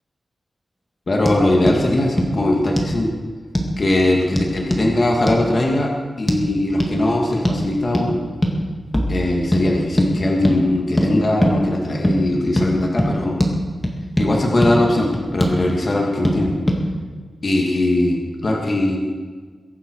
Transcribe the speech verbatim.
Claro, lo ideal sería, así como me estás diciendo, que el que, el que tenga, ojalá lo traiga y los que no se les facilita, bueno, eh, sería difícil que alguien que tenga no quiera traer y utilizar el de acá, pero igual se puede dar la opción, pero priorizar a los que no tienen. Y, claro, y